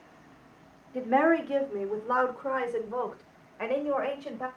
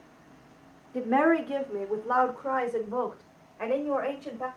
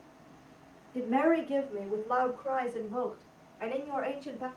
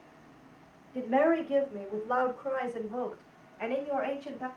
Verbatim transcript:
did Mary give me with loud cries invoked, and in your ancient